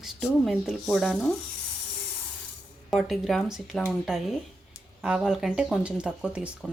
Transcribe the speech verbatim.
Next మెంతులు కూడాను forty grams ఇట్లా ఉంటాయి. ఆవాల కంటే కొంచెం తక్కువ తీసుకున్నాను.